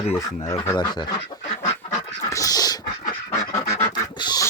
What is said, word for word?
yesinler arkadaşlar. Kış. Kış.